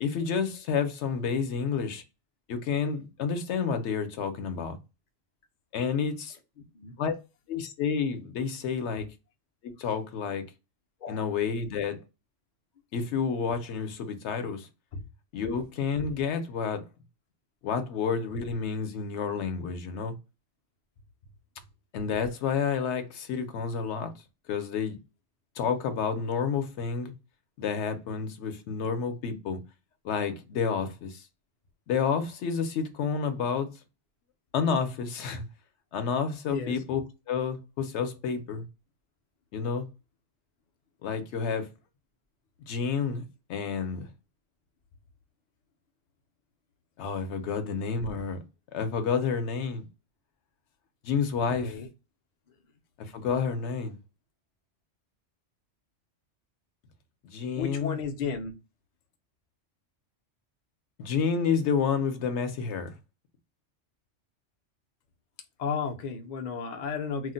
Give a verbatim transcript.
If you just have some basic English, you can understand what they are talking about. And it's like they say, they say like they talk like in a way that if you watch in subtitles, you can get what what word really means in your language, you know? And that's why I like sitcoms a lot, because they talk about normal thing that happens with normal people, like The Office. The Office is a sitcom about an office, an office of Yes. people who sell, who sells paper, you know? Like you have Gene and oh, I forgot the name or I forgot her name. Gene's wife. Okay. I forgot her name. Which one Jean. is Jim? Jean is the one with the messy hair. Oh, okay. Bueno, I I don't know because